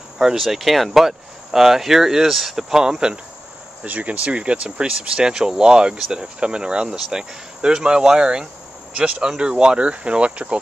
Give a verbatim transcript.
hard as I can. But uh, here is the pump, and as you can see, we've got some pretty substantial logs that have come in around this thing. There's my wiring, just underwater, an electrical